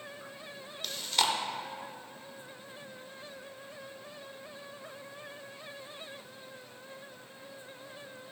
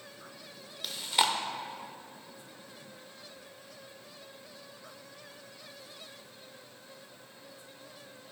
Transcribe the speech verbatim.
(no speech)